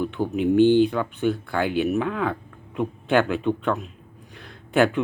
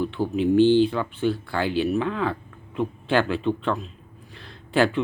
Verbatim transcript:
YouTube นี่มีรับซื้อขายเหรียญมากทุกแทบเลยทุกช่องแทบทุก